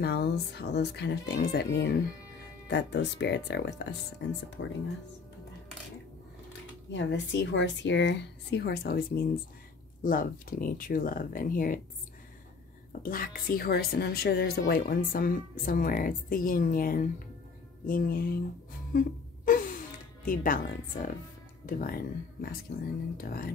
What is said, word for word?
smells, all those kind of things that mean that those spirits are with us and supporting us. We have a seahorse here. Seahorse always means love to me, true love. And here it's a black seahorse, and I'm sure there's a white one some somewhere. It's the yin yang, yin yang, the balance of divine masculine and divine